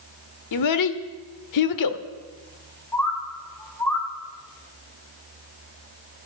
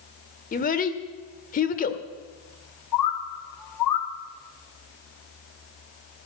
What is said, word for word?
You ready? Here we go.